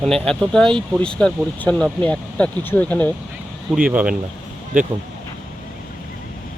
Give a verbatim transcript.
মানে এতটাই পরিষ্কার পরিচ্ছন্ন, আপনি একটা কিছু এখানে কুড়িয়ে পাবেন না। দেখুন